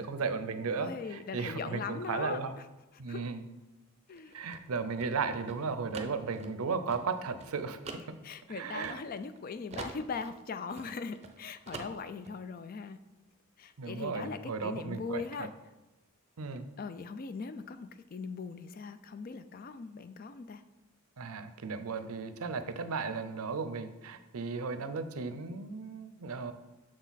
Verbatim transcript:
Không dạy bọn mình nữa, Ôi, đợt thì này bọn giỡn mình cũng lắm khá là đó. lo. Ừm. Giờ mình nghĩ lại thì đúng là hồi đấy bọn mình đúng là quá quắt thật sự. Người ta nói là nhất quỷ nhì ba thứ ba học trò mà. Hồi đó quậy thì thôi rồi ha. Vậy Đúng thì đó rồi, là cái hồi kỷ đó bọn niệm mình quậy vui thật. ha. Ừm. Ờ, vậy hông biết thì nếu mà có một cái kỷ niệm buồn thì sao? Không biết là có hông? Bạn có hông ta? À, kỷ niệm buồn thì chắc là cái thất bại lần đó của mình. Thì hồi năm lớp chín, ờ